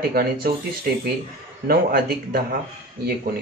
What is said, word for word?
ठिकाणी चौतीस स्टेप येईल. नऊ अधिक दहा एकोणीस.